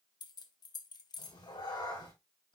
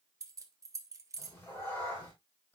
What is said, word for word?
(no speech)